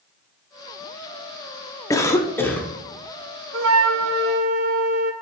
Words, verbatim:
(no speech)